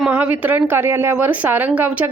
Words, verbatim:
महावितरण कार्यालयावर सारंगावच्या